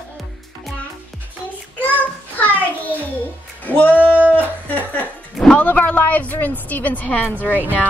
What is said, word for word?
Team school party. Whoa! All of our lives are in Steven's hands right now.